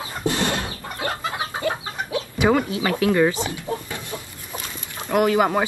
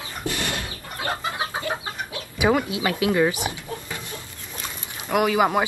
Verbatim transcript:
Don't eat my fingers. Oh, you want more?